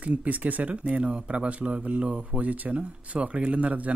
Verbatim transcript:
King పీస్కేశారు. నేను ప్రభాస్లో వీళ్ళు pose ఇచ్చాను. సో అక్కడికి వెళ్ళిన తర్వాత